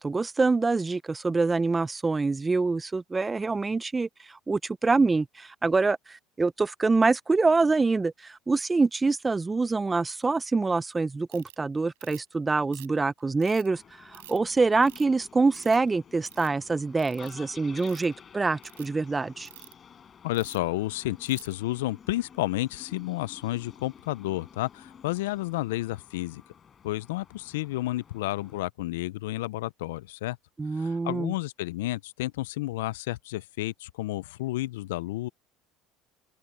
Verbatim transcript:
Tô gostando das dicas sobre as animações, viu, isso é realmente útil para mim. Agora eu tô ficando mais curiosa ainda. Os cientistas usam as só simulações do computador para estudar os buracos negros? Ou será que eles conseguem testar essas ideias, assim, de um jeito prático de verdade? Olha só, os cientistas usam principalmente simulações de computador, tá? Baseadas nas leis da física, pois não é possível manipular o buraco negro em laboratório, certo? Hum. Alguns experimentos tentam simular certos efeitos, como fluidos da luz